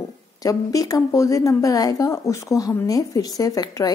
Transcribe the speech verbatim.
जब भी composite number आएगा उसको हमने फिर से फैक्टराइज